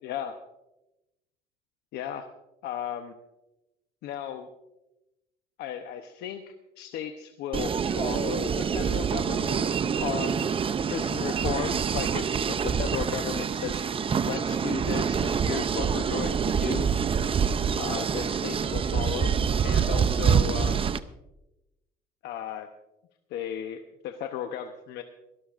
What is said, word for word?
Yeah. Yeah. Um, now, I, I think states will follow the federal government on prison reform. Like if the federal government says, let's do this, here's what we're going to do, uh, then states will follow. And also, um, uh, they, the federal government